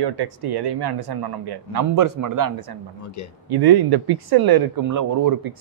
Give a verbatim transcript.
Text எதையுமே understand பண்ண முடியாது, நம்பர்ஸ் மட்டும் தான் அண்டர்ஸ்டாண்ட் பண்ணும். ஓகே, இது இந்த பிக்சல்ல இருக்கும்ல ஒரு ஒரு பிக்சல்